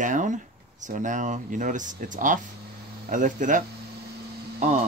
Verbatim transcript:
down. So now you notice it's off. I lift it up, on.